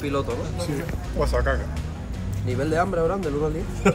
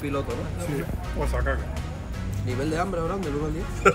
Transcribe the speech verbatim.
Piloto, ¿no? Sí, o a sacar. Nivel de hambre, Abraham, del uno al diez.